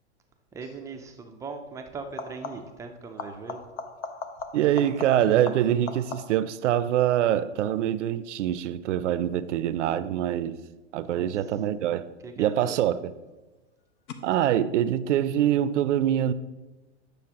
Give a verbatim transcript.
Ei, Vinícius, tudo bom? Como é que tá o Pedro Henrique? Tempo que eu não vejo ele. E aí, cara, o Pedro Henrique esses tempos estava tava meio doentinho, tive que levar ele no veterinário, mas agora ele já tá Nossa, melhor. o que que E a ele teve? paçoca? Ai, ele teve um probleminha